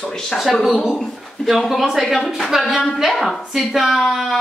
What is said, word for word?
sur les chapeaux. Chapeau de roue. Et on commence avec un truc qui va bien me plaire. C'est un